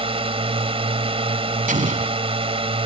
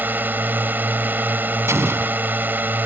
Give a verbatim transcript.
(no speech)